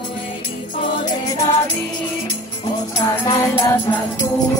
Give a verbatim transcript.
Hijo de David, Osana en las alturas.